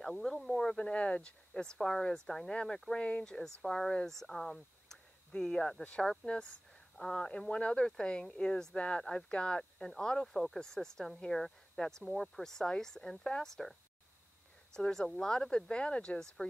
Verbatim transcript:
a little more of an edge as far as dynamic range, as far as um, the, uh, the sharpness. Uh, and one other thing is that I've got an autofocus system here that's more precise and faster. So there's a lot of advantages for